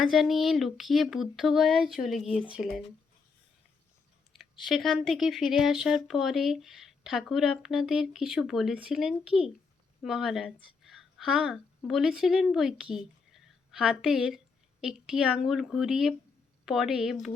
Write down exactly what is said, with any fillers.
না জানিয়ে লুকিয়ে বুদ্ধগয়ায় চলে গিয়েছিলেন। সেখান থেকে ফিরে আসার পরে ঠাকুর আপনাদের কিছু বলেছিলেন কি? মহারাজ: হ্যাঁ, বলেছিলেন বই কি। হাতের একটি আঙুল ঘুরিয়ে পড়ে